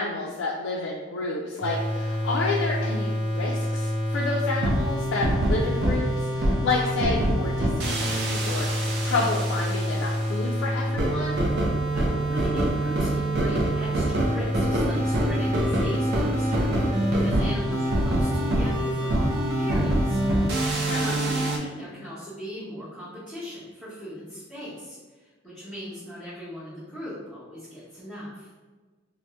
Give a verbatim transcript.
animals that live in groups, like, are there any risks for those animals that live in groups? Like, say, more disease or trouble finding enough food for everyone? Living in groups can bring extra risks, like spreading disease amongst them, because animals are close together for long periods. And there can also be more competition for food and space, which means not everyone in the group always gets enough.